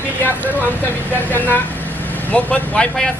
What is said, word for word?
या सर्व आमच्या विद्यार्थ्यांना मोफत वायफाय